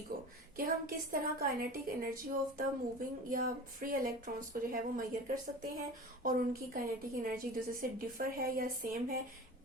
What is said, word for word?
को कि हम किस तरह kinetic energy of the moving या फ्री इलेक्ट्रॉन्स को जो है वो मेजर कर सकते हैं और उनकी काइनेटिक एनर्जी एक दूसरे से डिफर है या सेम है,